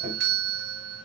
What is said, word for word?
(no speech)